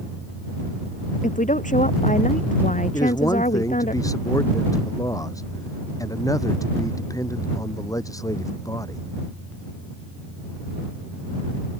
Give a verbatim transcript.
If we don't show up by night, why, chances are we found it. It is one thing to be subordinate to the laws, and another to be dependent on the legislative body.